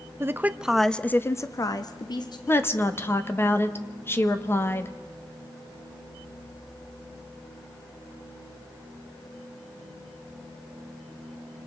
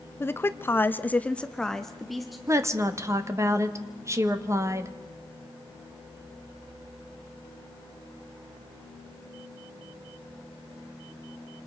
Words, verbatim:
With a quick pause, as if in surprise, the beast "Let's not talk about it," she replied.